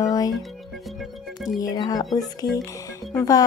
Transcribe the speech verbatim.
ये रहा उसकी वाह